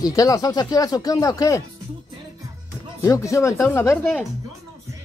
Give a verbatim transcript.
¿Y qué, la salsa quieres o qué onda o qué? Digo que se aventaron la verde.